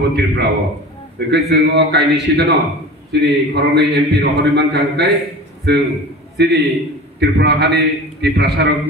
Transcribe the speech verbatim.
Menteri Prawo. Jadi semua kali sini no, sini korona M P no hari mana kan?ซึ่ง sini Tripura hari di prasarana